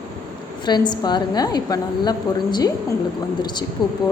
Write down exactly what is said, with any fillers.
Friends பாருங்கள், இப்போ நல்லா பொரிஞ்சு உங்களுக்கு வந்துருச்சு. பூ